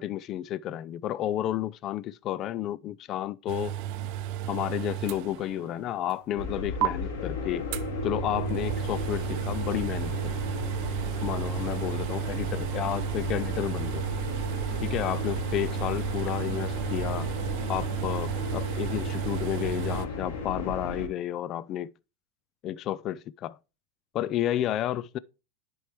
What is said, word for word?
Machine से कराएँगे, पर ओवरऑल नुकसान किसका हो रहा है? नु नुकसान तो हमारे जैसे लोगों का ही हो रहा है ना। आपने मतलब एक मेहनत करके, चलो आपने एक सॉफ्टवेयर सीखा, बड़ी मेहनत करके, मानो मैं बोल देता हूँ एडिटर, क्या आज से एक एडिटर बन गए, ठीक है? आपने उस पे एक साल पूरा इन्वेस्ट किया, आप अ, आप एक इंस्टीट्यूट में गए जहाँ से आप बार-बार आए गए और आपने एक एक सॉफ्टवेयर सीखा। पर एआई आया और उसने